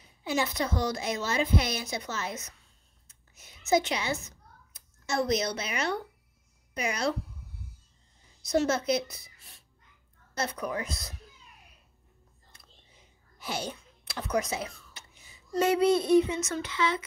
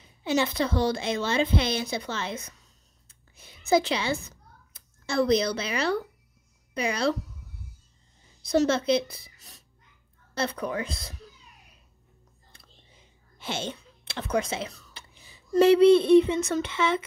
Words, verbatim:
enough to hold a lot of hay and supplies, such as a wheelbarrow, barrow, some buckets, of course, hay, of course hay, maybe even some tack